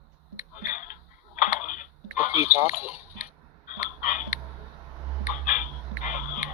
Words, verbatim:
Cookie talk.